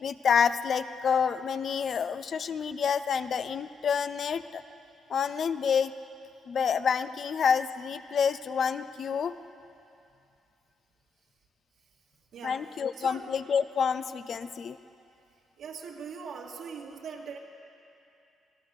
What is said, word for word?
with apps like uh, many uh, social medias and the internet. Online ba- ba- banking has replaced one queue, Yeah. one queue So, complicated forms we can see. yeah, so do you also use the internet?